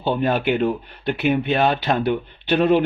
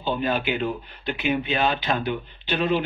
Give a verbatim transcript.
ဖော်မြခဲ့လို့တခင်ဖျားထံသို့ကျွန်တော်တို့